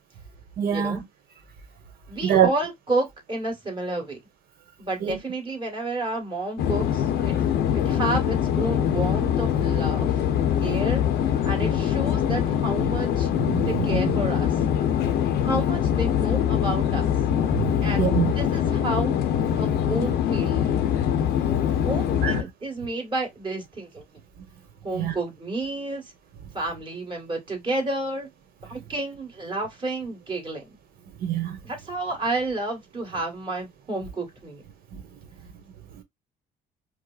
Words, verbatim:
you Yeah, know we the all cook in a similar way, but yeah, definitely whenever our mom cooks, it it have its own warmth of love, care, and it shows that how much they care for us, how much they know about us. And yeah, this is how a home feel like. Home is, is made by these things only. Home yeah, cooked meals, family member together, talking, laughing, giggling. yeah. That's how I love to have my home cooked meal.